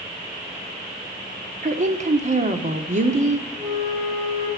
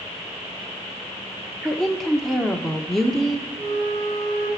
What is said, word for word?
Her incomparable beauty